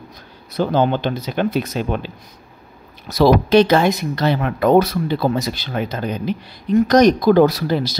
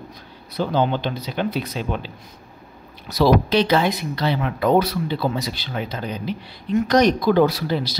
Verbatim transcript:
So November twenty second fix అయిపోండి. So okay guys, ఇంకా ఏమైనా డౌట్స్ ఉంటే కామెంట్ సెక్షన్లో అయితే అడగండి. ఇంకా ఎక్కువ డౌట్స్ ఉంటే ఇన్స్టా